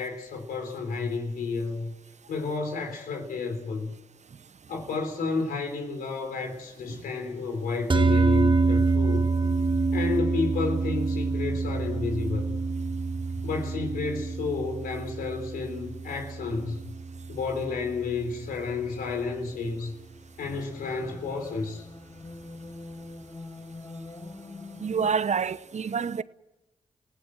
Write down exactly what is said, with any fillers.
A person hiding fear because extra careful. A person hiding love acts distant to avoid revealing the truth. And the people think secrets are invisible. But secrets show themselves in actions, body language, sudden silences, and strange pauses. You are right. Even when